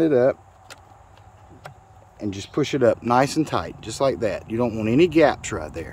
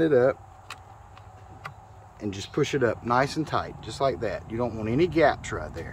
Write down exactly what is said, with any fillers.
it up and just push it up nice and tight, just like that. You don't want any gaps right there.